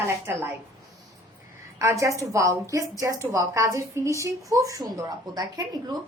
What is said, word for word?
আর একটা লাইভ আর just wow, yes just wow, কাজের finishing খুব সুন্দর আপু। দেখেন এগুলো